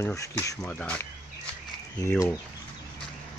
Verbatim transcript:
Aranyos kismadár. Jó.